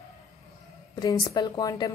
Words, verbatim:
Principal quantum